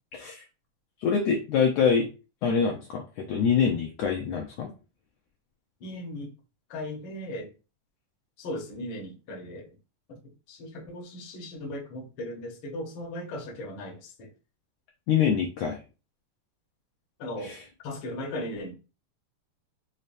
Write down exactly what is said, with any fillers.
それって大体、あれなんですか？えっと、にねんにいっかいなんですか？にねんにいっかいで、そうですね、にねんにいっかいで、私 ひゃくごじゅうシーシー のバイク持ってるんですけど、そのバイクは車検はないですね。にねんにいっかい。あの、カスケのバイクはにねん